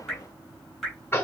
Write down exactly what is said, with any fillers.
(no speech)